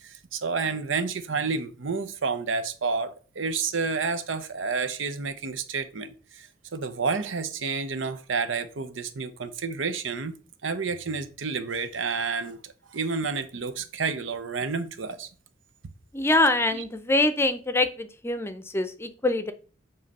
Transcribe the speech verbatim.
So, and when she finally moves from that spot, it's uh, as tough as she is making a statement. So, the world has changed enough that I approve this new configuration. Every action is deliberate, and even when it looks casual or random to us. Yeah, and the way they interact with humans is equally.